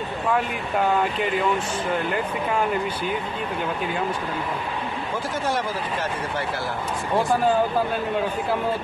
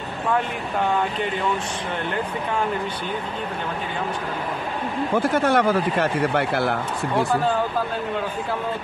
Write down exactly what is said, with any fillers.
Πάλι τα carry-ons ελεύθηκαν, εμείς οι ίδιοι, τα διαβατήριά μας κτλ. Mm-hmm. Πότε καταλάβατε ότι κάτι δεν πάει καλά στην πίστη? Όταν, όταν ενημερωθήκαμε